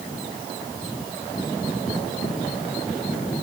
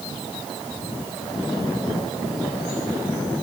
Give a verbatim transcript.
(no speech)